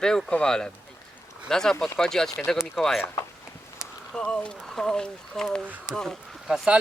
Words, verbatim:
Był kowalem. Nazwa podchodzi od świętego Mikołaja. Ho, ho, ho, ho. Kasali